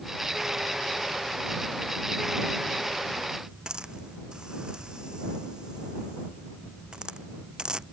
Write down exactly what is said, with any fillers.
(no speech)